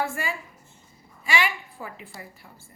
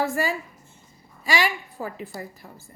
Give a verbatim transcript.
thousand and forty-five thousand.